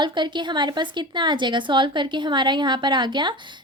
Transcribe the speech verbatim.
solve करके हमारे पास कितना आ जाएगा, सॉल्व करके हमारा यहाँ पर आ गया